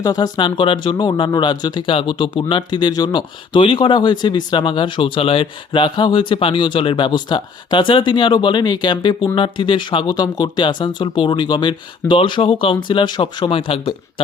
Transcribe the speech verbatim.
তথা স্নান করার জন্য অন্যান্য রাজ্য থেকে আগত পুণ্যার্থীদের জন্য তৈরি করা হয়েছে বিশ্রামাগার, শৌচালয়ের রাখা হয়েছে পানীয় জলের ব্যবস্থা। তাছাড়া তিনি আরও বলেন, এই ক্যাম্পে পুণ্যার্থীদের স্বাগতম করতে আসানসোল পৌর নিগমের দলসহ কাউন্সিলর সবসময় থাকবে।